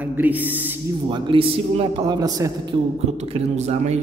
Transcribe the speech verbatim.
agressivo. Agressivo não é a palavra certa que eu, que eu tô querendo usar, mas